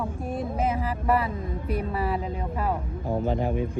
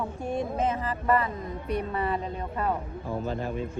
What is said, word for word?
ของจีนแม่ฮักบ้านฟิล์มมาเร็วๆเข้าอ๋อบ้านฮักฟิล์ม